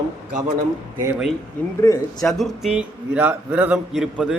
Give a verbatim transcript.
கவனம் தேவை. இன்று சதுர்த்தி விரா விரதம் இருப்பது